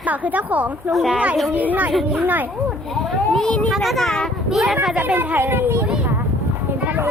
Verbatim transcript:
ต่อคือเจ้าของลงยิ้มหน่อยลงยิ้มหน่อยลงยิ้มหน่อยนี่นี่นะคะนี่นะคะจะเป็นทะเลนะคะเป็นทะเล